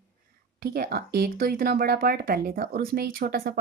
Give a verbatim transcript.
ठीक है? अ, एक तो इतना बड़ा पार्ट पहले था और उसमें एक छोटा-सा